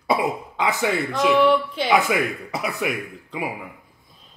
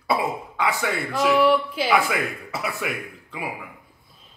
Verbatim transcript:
Oh, I saved the chicken. Okay. I saved it. I saved it. Come on now.